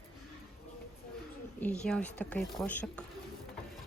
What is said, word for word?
І є ось такий кошик